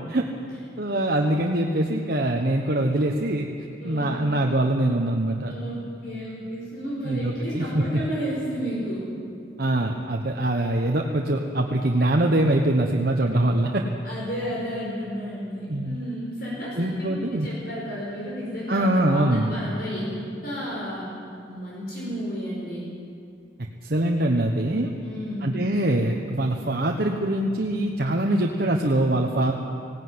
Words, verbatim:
So, అందుకని జెప్పేసి ఇక నేను కూడా వదిలేసి నా నా గోలలో నేనున్నాననమాట. ఓకే. ఓకే. సూపర్. ఇదొకటి. అట్లీస్ట్ అప్పటికన్నా తెలిసింది మీకు. ఆ! అదే ఆహ్, ఏదో కొంచెం అప్పటికి జ్ఞానోదయం అయిపోయింది ఆ సినిమా చూడడం వల్ల. అదే. అదే అంటున్నా అండి. హ్మ్. హ్మ్. 'సన్నాసి' ఇంకోటి మూవీ చెప్పారు కదా మీరు. ఆ! నిజంగా ఆ! అవును. కామెడీ పరంగా ఎంత మంచి మూవీ అండి. ఎక్సలెంట్ అండి అది. హ్మ్. అంటే వాళ్ళ ఫాదర్ గురించి చాలానే చెప్తాడసలు. వాళ్ళ ఫా